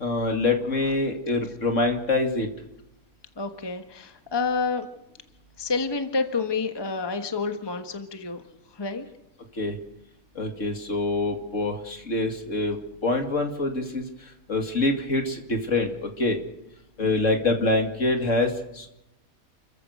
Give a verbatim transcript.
Uh, let me r- romanticize it. Okay. Uh, Sell winter to me. Uh, I sold monsoon to you, right? Okay, okay. So po- sl- uh, point one for this is uh, sleep hits different. Okay, uh, like the blanket has